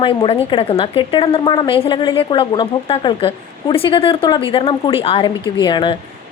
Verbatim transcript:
മായി മുടങ്ങിക്കിടക്കുന്ന കെട്ടിട നിർമ്മാണ മേഖലകളിലേക്കുള്ള ഗുണഭോക്താക്കൾക്ക് കുടിശ്ശിക തീർത്തുള്ള വിതരണം കൂടി ആരംഭിക്കുകയാണ്.